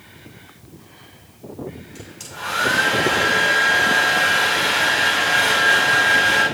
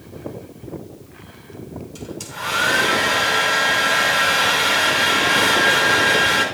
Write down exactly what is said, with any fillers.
(no speech)